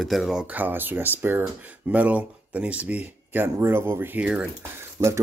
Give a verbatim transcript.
that at all costs. We got spare metal that needs to be gotten rid of over here, and leftover